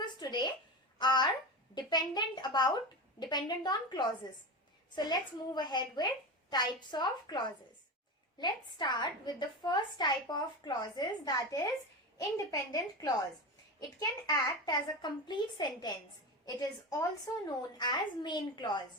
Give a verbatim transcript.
today are dependent about dependent on clauses. So let's move ahead with types of clauses. Let's start with the first type of clauses, that is independent clause. It can act as a complete sentence. It is also known as main clause.